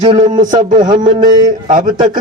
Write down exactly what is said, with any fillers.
जुल्म सब हमने अब तक